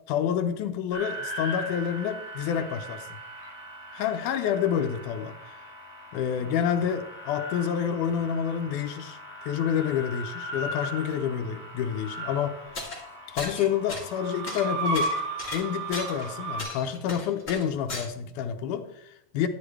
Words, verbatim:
Tavlada bütün pulları standart yerlerine dizerek başlarsın. Her her yerde böyledir tavla. Ee, genelde attığın zara göre oyun oynamaların değişir. Tecrübelerine göre değişir. Ya da karşındakine göre, göre değişir. Ama hafif oyununda sadece iki tane pulu en diplere koyarsın. Yani karşı tarafın en ucuna koyarsın iki tane pulu. Diye